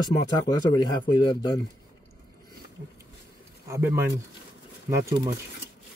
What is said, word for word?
A small taco, that's already halfway there done. I bet mine not too much.